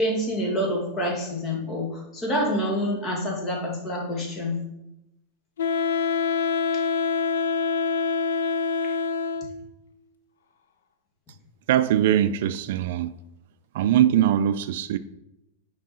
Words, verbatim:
experiencing a lot of crisis and all. So that's my own answer to that particular question. That's a very interesting one. And one thing I would love to say